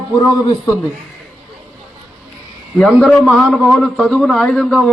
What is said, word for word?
పురోగమిస్తుంది. ఎందరో మహానుభావులు చదువును ఆయుధంగా